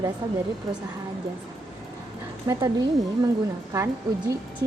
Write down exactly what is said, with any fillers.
berasal dari perusahaan jasa. Metode ini menggunakan uji